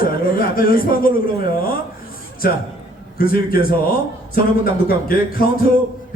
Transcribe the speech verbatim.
자, 그러면 아까 연습한 걸로 그러면 자, 근수님께서 선언문 낭독과 함께 카운트